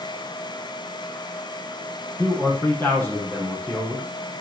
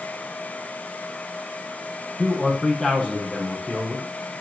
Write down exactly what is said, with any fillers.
Two or three thousand of them were killed.